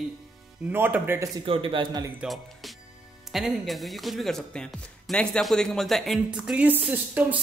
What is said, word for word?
Not updated security patch ना लिखते हो, एनीथिंग कैन, ये कुछ भी कर सकते हैं। नेक्स्ट आपको देखने को मिलता है इंक्रीज सिस्टम